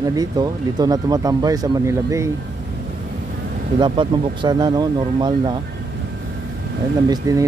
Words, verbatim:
na dito, dito na tumatambay sa Manila Bay. So dapat mabuksan na, no, normal na. Ay, na-miss din